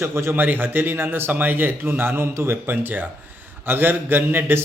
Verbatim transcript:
શકો છો મારી હથેળીના અંદર સમાઈ જાય એટલું નાનું અમતું વેપન છે આ. અગર ગનને ડિસ